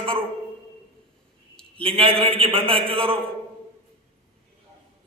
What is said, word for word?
ಲಿಂಗಾಯತರಿಗೆ ಬೆಂಡ ಹತ್ತಿದರು.